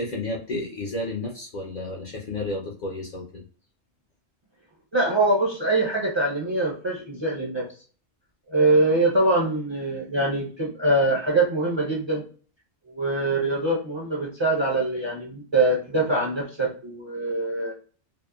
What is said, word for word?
شايف إن هي بت إيذاء للنفس والّا والّا شايف إن هي رياضات كويسة وكده؟ لأ، هو بُص، أي حاجة تعليمية ما فيهاش إيذاء للنفس. آآ هي طبعًا آه، يعني بتبقى حاجات مهمة جدًا، ورياضات مهمة بتساعد على ال يعني إن أنت تدافع عن نفسك و